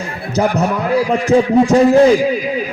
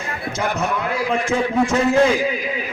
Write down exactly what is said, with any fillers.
जब हमारे बच्चे पूछेंगे